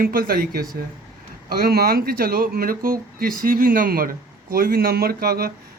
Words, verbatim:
simple तरीके से, अगर मान के चलो मेरे को किसी भी नंबर कोई भी नंबर का अगर